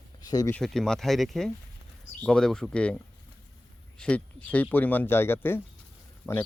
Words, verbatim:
সেই বিষয়টি মাথায় রেখে গবাদি পশুকে সেই সেই পরিমাণ জায়গাতে মানে